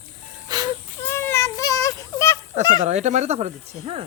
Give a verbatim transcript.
আচ্ছা দাঁড়াও, এটা মারে তারপরে দিচ্ছি। হ্যাঁ